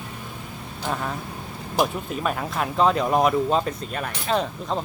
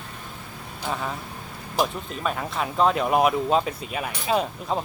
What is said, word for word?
อ่าฮะเบิกชุดสีใหม่ทั้งคันก็เดี๋ยวรอดูว่าเป็นสีอะไรเออคือเขาบอก